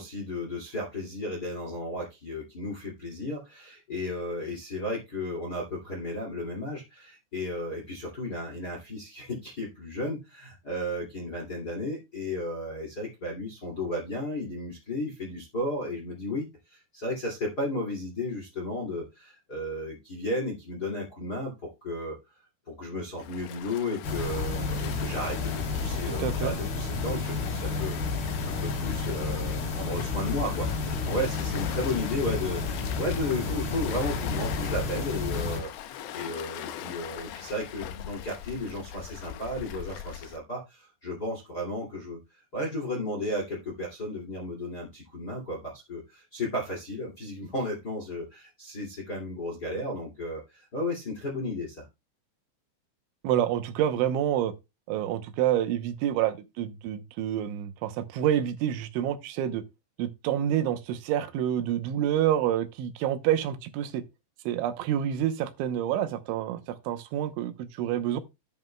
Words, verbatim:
aussi de de se faire plaisir et d'être dans un endroit qui, heu, qui nous fait plaisir et heu et c'est vrai qu'on a à peu près le mélà le même âge et heu et puis surtout il a un il a un fils qui est qui est plus jeune, heu, qui a une vingtaine d'années et heu et c'est vrai que, bah, lui son dos va bien, il est musclé, il fait du sport et je me dis: «Oui, c'est vrai que ça serait pas une mauvaise idée justement de, heu, qu'il vienne et qu'il me donne un coup de main pour que pour que je me sente mieux du dos et que et que j'arrête de pousser, Tout à heu, fait. voilà, de pousser dedans, que je puisse un peu un peu plus, heu, prendre soin de moi, quoi». Ouais, c'est c'est une très bonne idée, ouais, de ouais, de faut faut vraiment que je je l'appelle et heu et heu et puis, heu et puis c'est vrai que dans le quartier, les gens sont assez sympas, les voisins sont assez sympas. Je pense vraiment que je ouais, je devrais demander à quelques personnes de venir me donner un petit coup de main, quoi, parce que c'est pas facile. Physiquement, honnêtement, je c'est c'est quand même une grosse galère donc heu, ouais, ouais, c'est une très bonne idée ça. Voilà, en tout cas vraiment, heu heu, en tout cas éviter voilà de de de de, hem, enfin ça pourrait éviter justement, tu sais, de de t'emmener dans ce cercle, de douleur, heu, qui qui empêche un petit peu ces ces à prioriser certaines, voilà, certains certains soins que que tu aurais besoin.